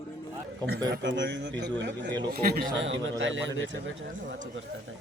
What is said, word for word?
Compare to ત્રીજું એટલે કે એ લોકો શાંતિમાં વધારે માને છે.